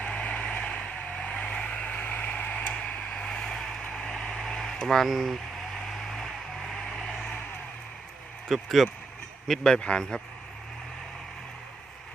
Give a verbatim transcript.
ประมาณเกือบเกือบมิดใบผ่านครับ